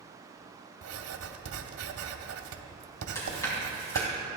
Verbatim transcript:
(no speech)